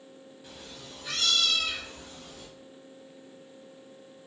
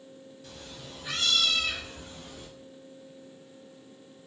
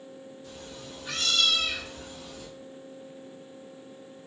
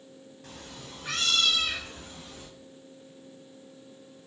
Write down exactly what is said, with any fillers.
(no speech)